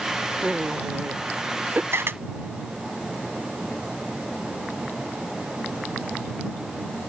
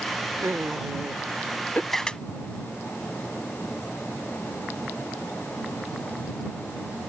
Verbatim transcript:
(no speech)